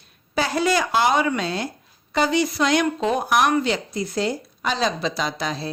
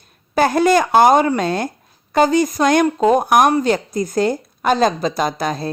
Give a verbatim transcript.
पहले और में कवि स्वयं को आम व्यक्ति से अलग बताता है।